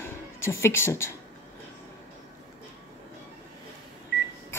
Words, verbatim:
to fix it.